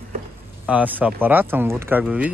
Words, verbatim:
А с аппаратом, вот как вы видите,